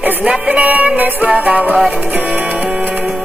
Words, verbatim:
There's nothing in this world I wouldn't do.